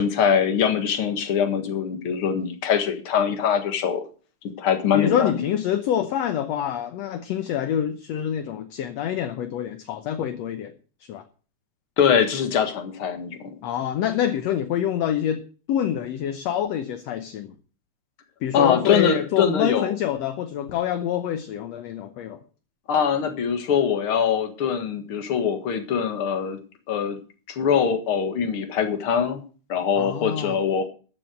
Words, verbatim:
菜要么就生吃，要么就比如说你开水一烫一烫它就熟了，就还蛮简单。你说你平时做饭的话，那听起来就是那种简单一点的会多一点，炒菜会多一点，是吧？对，就是家常菜那种。哦，那那比如说你会用到一些炖的一些烧的一些菜系吗？比如说会做焖很久的，或者说高压锅会使用的那种会有。啊，那比如说我要炖，比如说我会炖呃呃猪肉藕玉米排骨汤，然后或者我